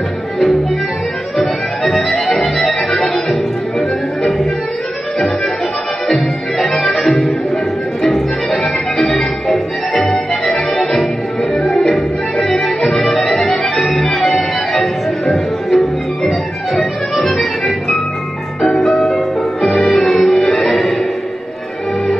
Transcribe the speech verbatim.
(no speech)